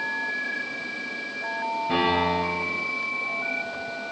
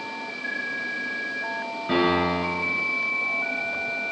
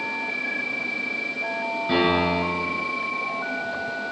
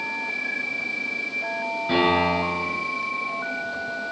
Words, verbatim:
(no speech)